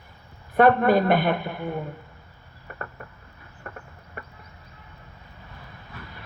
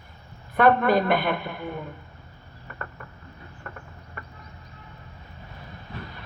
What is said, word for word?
सब में महत्वपूर्ण।